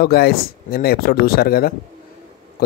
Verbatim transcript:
Hello guys, నిన్న episode చూశారు కదా.